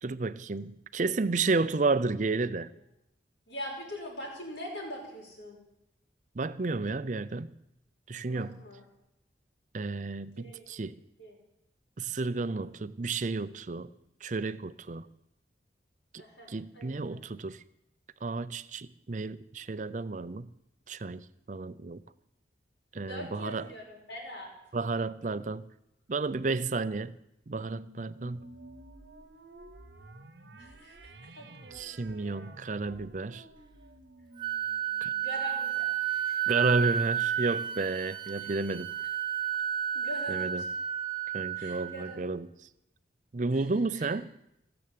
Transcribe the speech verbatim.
Dur bakayım. Kesin bir şey otu vardır G'li de. Ya bir dur bakayım nereden bakıyorsun? Bakmıyorum ya bir yerden. Düşünüyorum. Bakma. Ee, bitki. Bitki. Isırgan otu, bir şey otu, çörek otu. Gi- gi- ne Evet. otudur? Ağaç, çi- meyve şeylerden var mı? Çay falan yok. Ee, Dört bahara, yazıyorum Berat. baharatlardan. Bana bir beş saniye. Baharatlardan kimyon, karabiber. Ka- Karabiber. Karabiber. Yok be. Ya bilemedim. Karabiber. Bilemedim. Kanki vallahi Karabiber. karabiber. Buldun mu sen?